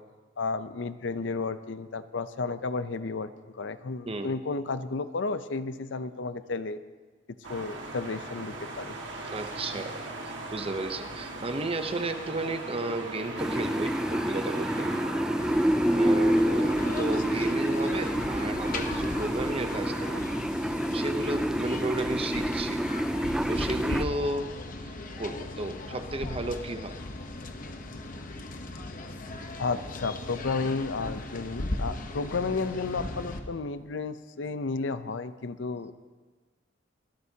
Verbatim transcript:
Mid রেঞ্জের working, তারপর আছে অনেকে আবার হেভি ওয়ার্কিং করে। এখন তুমি কোন কাজগুলো করো সেই বেসিসে আমি তোমাকে চাইলে কিছু সাজেশন দিতে পারি। আচ্ছা, বুঝতে পেরেছি। আমি আসলে একটুখানি গেম তো খেলবই, তো গেমিং হবে আমার কিছু প্রোগ্রামিংয়ের কাজ থাকে, সেগুলো মনে করে আমি শিখছি, তো সেগুলো করবো। তো সব থেকে ভালো কী হয়? আচ্ছা, প্রোগ্রামিং আর গেমিং। প্রোগ্রামিং এর জন্য আপাতত মিড রেঞ্জে নিলে হয়, কিন্তু